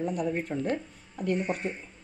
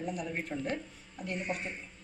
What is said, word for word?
വെള്ളം തടവിയിട്ടുണ്ട്. അതിൽ നിന്ന് കുറച്ച്